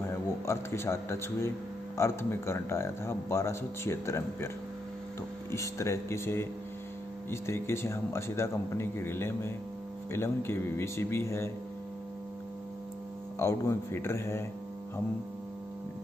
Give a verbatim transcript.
है वो अर्थ के साथ टच हुए, अर्थ में करंट आया था बारह सौ छिहत्तर एम्पियर। तो इस तरीके से इस तरीके से हम असीदा कंपनी के रिले में ग्यारह के वी वी सी बी है, आउटगोइंग फीडर है, हम